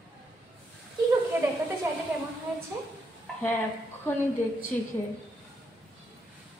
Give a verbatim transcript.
কি গো খেয়ে দেখো তো চাইটা কেমন হয়েছে? হ্যাঁ এক্ষুনি দেখছি খেয়ে।